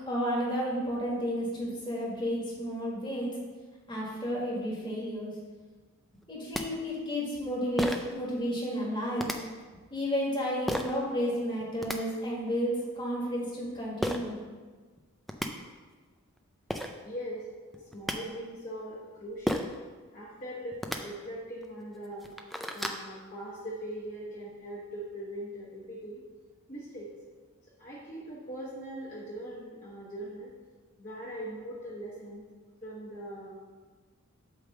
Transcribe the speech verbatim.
Uh, another important thing is to celebrate small wins after every failure. It, feel, it keeps motivation, motivation alive. Even tiny progress matters and builds confidence to continue. Yes, small wins are crucial. After ref- reflecting on the uh, past, the failure can help to prevent uh, repeating mistakes. So I keep a personal uh, journal, uh, journal where I note the lessons from the